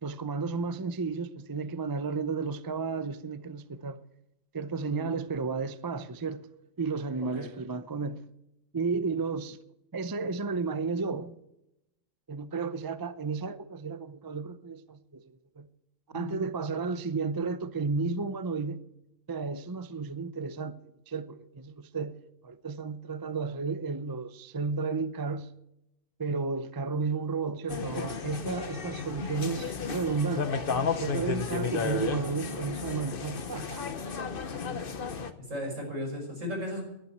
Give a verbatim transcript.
los comandos son más sencillos, pues tiene que manejar las riendas de los caballos, tiene que respetar ciertas señales, pero va despacio, ¿cierto? Y los animales pues van con él. Y, y los, ese, ese me lo imaginé yo, que no creo que sea tan, en esa época sí era complicado, yo creo que es fácil decir eso. Antes de pasar al siguiente reto, que el mismo humanoide, o sea, es una solución interesante, Michelle, porque piénselo usted, ahorita están tratando de hacer el, los self-driving cars, pero el carro mismo es un robot, ¿cierto? Esta, esta solución es redundante. Is that McDonald's? They didn't give me diarrhea. Está, está curioso eso. Siento que eso es